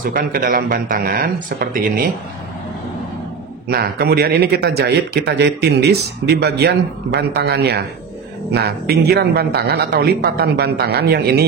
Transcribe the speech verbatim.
masukkan ke dalam bantangan seperti ini. Nah, kemudian ini kita jahit, kita jahit tindis di bagian bantangannya. Nah, pinggiran bantangan atau lipatan bantangan yang ini